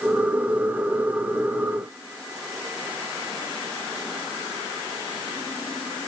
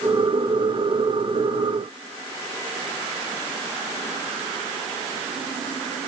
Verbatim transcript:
(no speech)